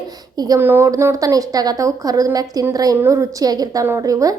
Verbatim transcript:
ಈಗ ನೋಡಿ ನೋಡ್ತಾನೆ ಇಷ್ಟ ಆಗತ್ತವು. ಕರದ ಮ್ಯಾಗ ತಿಂದ್ರೆ ಇನ್ನೂ ರುಚಿಯಾಗಿರ್ತಾವೆ ನೋಡ್ರಿ ಇವು.